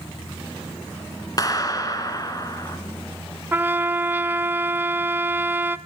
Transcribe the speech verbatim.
(no speech)